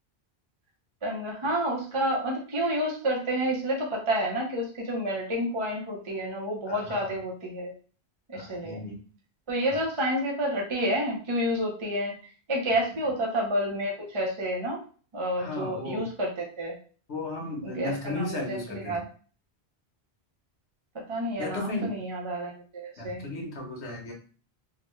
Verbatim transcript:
टंग हाँ उसका मतलब क्यों यूज करते हैं, इसलिए तो पता है ना कि उसकी जो मेल्टिंग पॉइंट होती है ना वो बहुत ज्यादा हाँ होती है, हाँ ये इसलिए। भी। तो ये हाँ सब साइंस भी पर रटी है क्यों यूज होती है। एक गैस भी होता था बल्ब में कुछ ऐसे ना, अ, हाँ जो वो यूज करते थे। वो हम गैस का नेफ्थलीन नाम शायद मुझे यूज ऐसे करते याद, थे। पता नहीं यार या तो नाम फिर तो नहीं याद आ रहा है मुझे ऐसे। नेफ्थलीन था वो शायद।